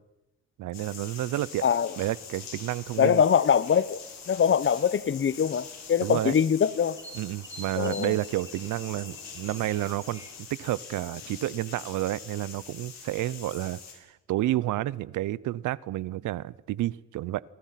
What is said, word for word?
Đấy, nên là nó nó rất là tiện. À, Đấy là cái tính năng thông và nó minh. vẫn hoạt động với nó vẫn hoạt động với cái trình duyệt luôn hả? Chứ nó Đúng không rồi chỉ đấy. riêng YouTube đâu. Ừ, ừ. Và đây Ồ, là kiểu tính năng là năm nay là nó còn tích hợp cả trí tuệ nhân tạo vào rồi đấy, nên là nó cũng sẽ gọi là tối ưu hóa được những cái tương tác của mình với cả ti vi kiểu như vậy.